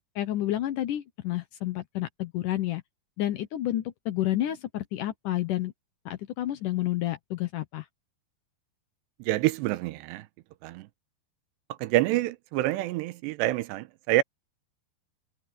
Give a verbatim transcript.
Kayak kamu bilang kan tadi pernah sempat kena teguran ya, dan itu bentuk tegurannya seperti apa? Dan saat itu kamu sedang menunda tugas apa? Jadi sebenarnya gitu kan, pekerjaannya sebenarnya ini sih, saya misalnya saya